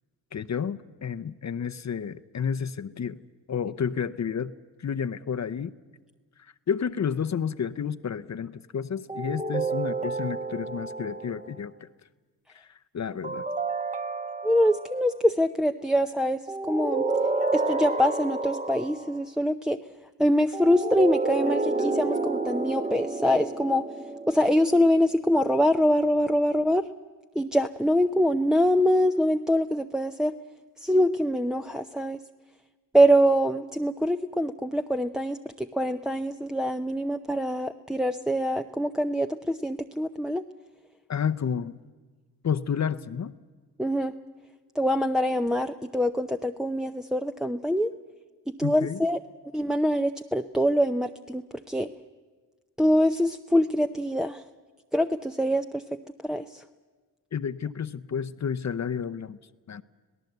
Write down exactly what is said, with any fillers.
que yo en, en ese, en ese sentido. O tu creatividad fluye mejor ahí. Yo creo que los dos somos creativos para diferentes cosas y esta es una cosa en la que tú eres más creativa que yo, Kat. La verdad. Bueno, es que no es que sea creativa, ¿sabes? Es como, esto ya pasa en otros países, es solo que a mí me frustra y me cae mal que aquí seamos como tan miopes, ¿sabes? Como, o sea, ellos solo ven así como robar, robar, robar, robar, robar y ya, no ven como nada más, no ven todo lo que se puede hacer. Eso es lo que me enoja, ¿sabes? Pero se me ocurre que cuando cumpla cuarenta años, porque cuarenta años es la mínima para tirarse a, como candidato a presidente aquí en Guatemala, Ah, como postularse, ¿no? ujú, te voy a mandar a llamar y te voy a contratar como mi asesor de campaña y tú Ok. vas a ser mi mano derecha para todo lo de marketing, porque todo eso es full creatividad. Y creo que tú serías perfecto para eso. ¿Y de qué presupuesto y salario hablamos? Nada.